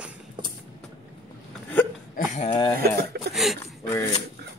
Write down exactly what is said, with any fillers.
Word.